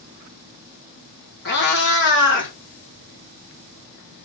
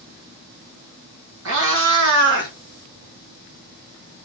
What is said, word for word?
Ah!